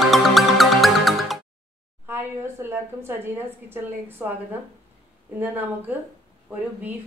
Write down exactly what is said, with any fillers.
Hi viewers, എല്ലാവർക്കും സജീനാസ് കിച്ചണിലേക്ക് സ്വാഗതം. ഇന്ന് നമുക്ക് ഒരു ബീഫ്